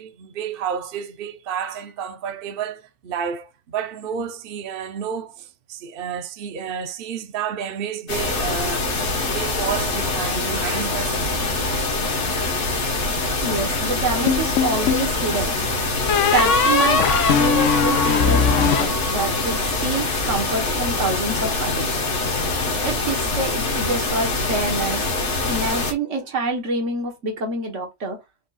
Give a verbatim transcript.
big houses, big cars, and comfortable life, but no see uh, no see, uh, see, uh, sees the damage they uh, they cause behind behind the scene. Yes, the damage is always hidden. Factory might create a business concept, but it steals comfort from thousands of others. If this way it destroys fairness, imagine a child dreaming of becoming a doctor